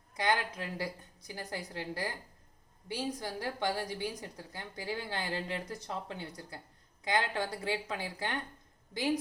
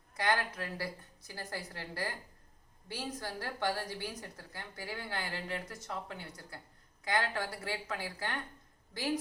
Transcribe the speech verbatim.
carrot ரெண்டு சின்ன size ரெண்டு, பீன்ஸ் வந்து பதினஞ்சு பீன்ஸ் எடுத்திருக்கேன், பெரிய வெங்காயம் ரெண்டு எடுத்து சாப் பண்ணி வச்சுருக்கேன், கேரட்டை வந்து கிரேட் பண்ணியிருக்கேன், பீன்ஸ்